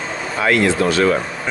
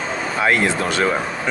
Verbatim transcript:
a i nie zdążyłem.